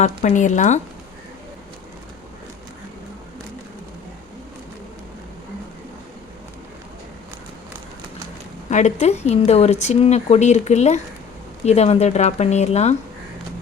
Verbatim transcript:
Mark பண்ணிடலாம். அடுத்து இந்த ஒரு சின்ன கொடி இருக்குல்ல, இதை வந்து ட்ரா பண்ணிடலாம்.